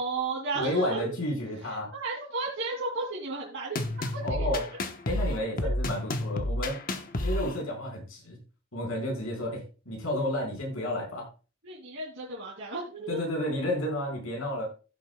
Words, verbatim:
哦，这样委婉的拒绝他，他还是不会接受，恭喜你们很大力。哦，哎，那你们也算是蛮不错的。我们因为热舞社讲话很直，我们可能就直接说，哎，你跳这么烂，你先不要来吧。因为你认真的吗？这样？对对对对，你认真的吗？你别闹了。